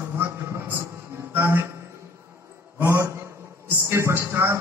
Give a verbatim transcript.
सौभाग्य मिलता है। और इसके पश्चात